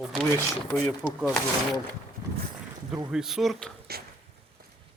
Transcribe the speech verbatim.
Ближче, то я показую вам другий сорт.